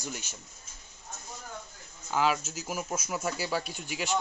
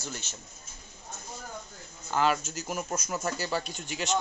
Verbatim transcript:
Resolution. আর যদি কোনো প্রশ্ন থাকে বা কিছু জিজ্ঞেস